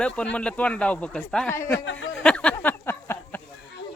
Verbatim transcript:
पण म्हणलं तोंड डाव बघता